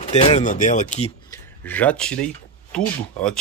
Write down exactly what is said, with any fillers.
interna dela aqui. Já tirei tudo. Ela